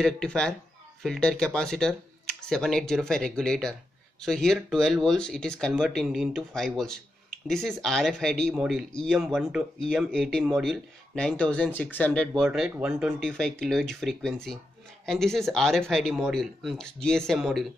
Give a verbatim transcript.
rectifier, filter capacitor, seven eight zero five regulator. So here twelve volts it is converted into five volts. This is R F I D module E M one to E M eighteen module, nine thousand six hundred baud rate, one twenty-five kilohertz frequency, and this is R F I D module, G S M module,